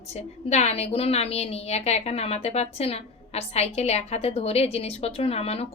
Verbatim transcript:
দাঁড়ান এগুলো নামিয়ে নিই, একা একা নামাতে পারছে না আর সাইকেল এক হাতে ধরে জিনিসপত্র নামানো